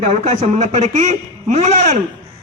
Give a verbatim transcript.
అవకాశం ఉన్నప్పటికీ మూలాలను